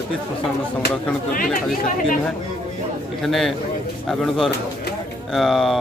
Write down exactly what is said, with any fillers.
श्मशान संरक्षण करते खाली से नुहे इठने आपणकर